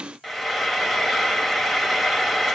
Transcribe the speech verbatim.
(no speech)